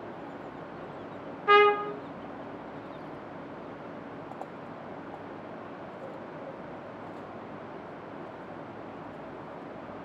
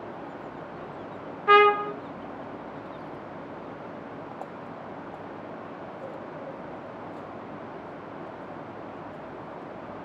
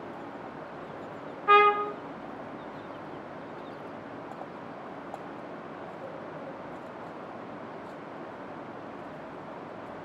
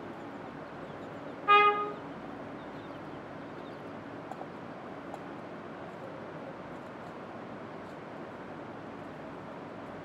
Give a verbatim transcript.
(no speech)